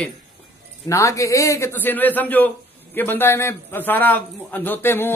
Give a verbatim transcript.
ना कि ਇਹ ਕਿ ਤੁਸੀਂ ਇਹਨੂੰ ਇਹ ਸਮਝੋ ਕਿ ਬੰਦਾ ਐਵੇਂ ਸਾਰਾ ਅੰਦੋਤੇ ਮੂੰਹ